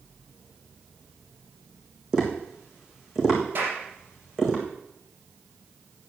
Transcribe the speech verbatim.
(no speech)